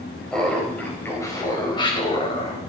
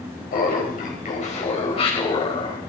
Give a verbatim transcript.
I don't need no firestorm.